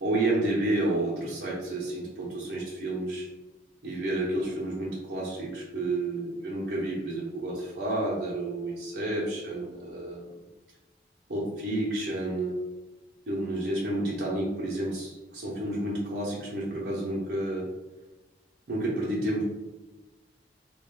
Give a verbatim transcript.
ou I M D B ou outros sites assim de pontuações de filmes e ver aqueles filmes muito clássicos que eu nunca vi, por exemplo, o Godfather, o Inception, uh, Pulp Fiction, filmes desses, mesmo o Titanic, por exemplo, que são filmes muito clássicos, mas por acaso nunca, nunca perdi tempo